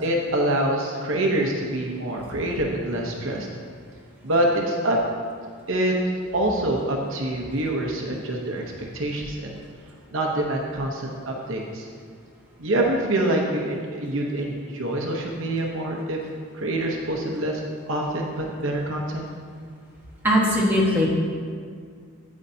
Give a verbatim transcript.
It allows creators to be more creative and less stressed. But it's up it's also up to viewers to adjust their expectations and not demand constant updates. You ever feel like you, you'd enjoy social media more if creators posted less often but better content? Absolutely.